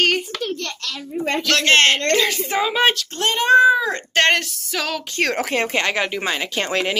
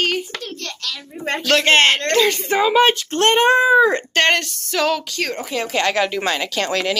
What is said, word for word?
It's gonna get everywhere. Look at it. There's so much glitter. That is so cute. Okay, okay, I gotta do mine. I can't wait any.